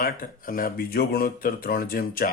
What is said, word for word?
આઠ અને બીજો ગુણોત્તર ત્રણ જેમ ચાર.